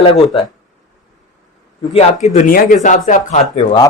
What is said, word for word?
अलग होता है, क्योंकि आपकी दुनिया के हिसाब से आप खाते हो। आप